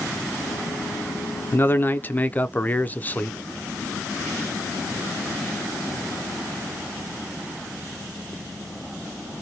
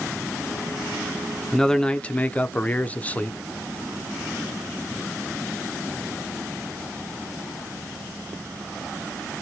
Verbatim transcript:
Another night to make up arrears of sleep.